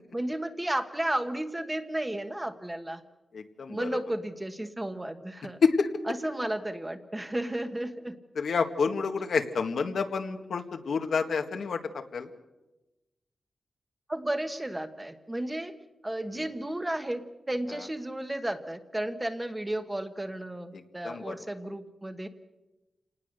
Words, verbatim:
म्हणजे मग ती आपल्या आवडीचं देत नाहीये ना आपल्याला. एकदम मग नको बरोबर. तिच्याशी संवाद. असं मला तरी वाटतं. तर या फोनमुळे कुठे काही संबंध पण थोडंसं दूर जात आहे असं नाही वाटत आपल्याला? मग बरेचसे जात आहेत. म्हणजे अ, जे हं. दूर आहेत हां. त्यांच्याशी जुळले जात आहेत. कारण त्यांना व्हिडिओ कॉल करणं, त्या एकदम बरोबर. WhatsApp ग्रुपमध्ये